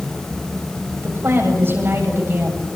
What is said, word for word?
The planet is united again.